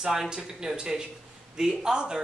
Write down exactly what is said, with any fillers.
scientific notation. The other